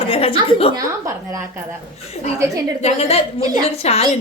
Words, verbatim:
അത് ഞാൻ പറഞ്ഞതാ കഥ. ഞങ്ങളുടെ മുന്നിലൊരു ചാലുണ്ട്.